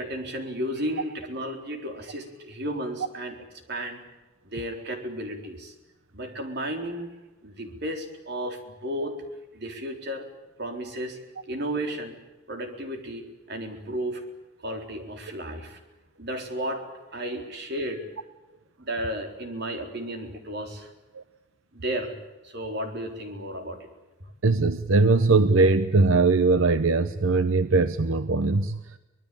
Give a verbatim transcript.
attention using technology to assist humans and expand their capabilities. By combining the best of both, the future promises innovation, productivity, and improved quality of life. That's what I shared. That, in my opinion, it was there. So, what do you think more about it? Yes, yes, that was so great to have your ideas. Now I need to add some more points.